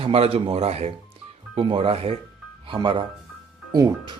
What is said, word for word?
हमारा जो मोहरा है वो मोहरा है हमारा ऊंट।